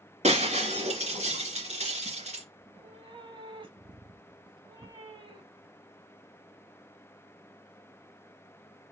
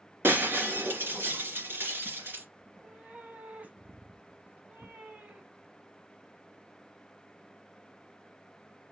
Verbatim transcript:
(no speech)